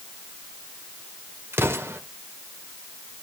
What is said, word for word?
(no speech)